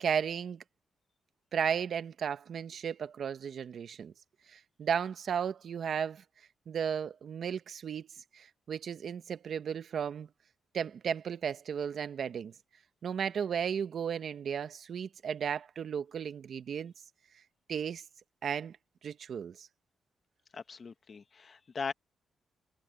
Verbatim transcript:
carrying pride and craftsmanship across the generations. Down south, you have the milk sweets, which is inseparable from tem- temple festivals and weddings. No matter where you go in India, sweets adapt to local ingredients, tastes, and rituals. Absolutely.